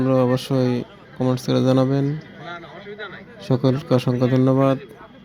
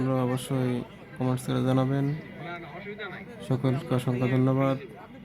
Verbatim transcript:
অবশ্যই কমেন্টস করে জানাবেন। সকলকে অসংখ্য ধন্যবাদ।